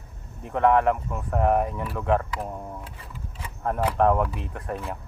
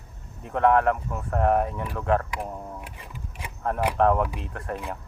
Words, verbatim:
Hindi ko lang alam kung sa inyong lugar kung ano ang tawag dito sa inyo.